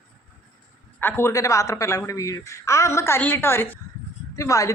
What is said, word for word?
ആ കൂർക്കൻ്റെ പാത്രം എല്ലാം കൂടി വീഴും. ആ അമ്മ കല്ലിട്ട് ഒരച്ച് വലു